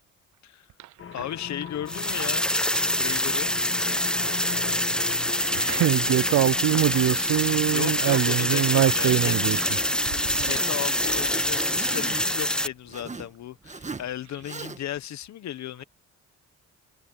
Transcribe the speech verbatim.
Abi şeyi gördün mü ya? G T A altıyı mı diyorsun? Elden'in Night Rain'i mi diyorsun? G T A altı yok benim zaten bu. Elden Ring'in D L C'si mi geliyor? Ne?